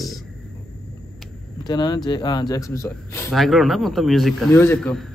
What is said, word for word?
అంతేనా? J X sorry background మొత్తం music music